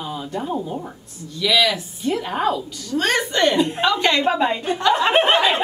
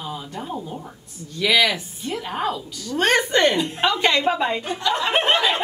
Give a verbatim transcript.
Uh, Donald Lawrence. Yes. Get out. Listen. Okay, bye-bye.